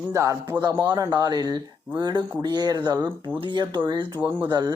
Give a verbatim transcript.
இந்த அற்புதமான நாளில் வீடு குடியேறுதல், புதிய தொழில் துவங்குதல்,